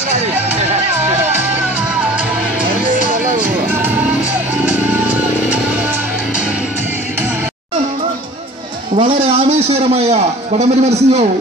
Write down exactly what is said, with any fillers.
വളരെ ആവേശകരമായ വടംവലി മത്സരവും